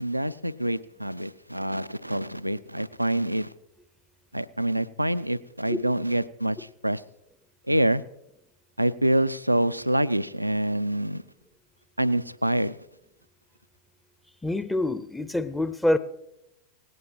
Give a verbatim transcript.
That's a great habit uh, to cultivate. I find it. I, I mean, I find if I don't get much fresh air, I feel so sluggish and uninspired. Me too. It's a good for